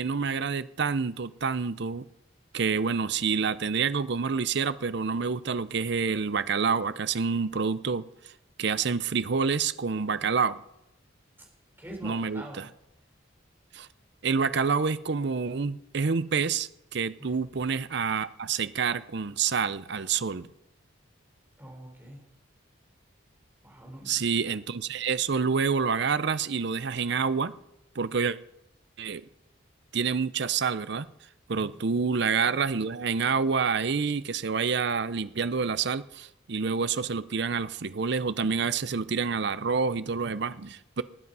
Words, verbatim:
no me agrade tanto, tanto, que bueno, si la tendría que comer lo hiciera, pero no me gusta lo que es el bacalao. Acá hacen un producto que hacen frijoles con bacalao. ¿Qué es No me bacalao? gusta. El bacalao es como un, es un pez que tú pones a, a secar con sal al sol. Oh, ok. Wow, no. Sí, entonces eso luego lo agarras y lo dejas en agua, porque oye, eh, tiene mucha sal, ¿verdad? Pero tú la agarras y lo dejas en agua ahí, que se vaya limpiando de la sal, y luego eso se lo tiran a los frijoles o también a veces se lo tiran al arroz y todo lo demás.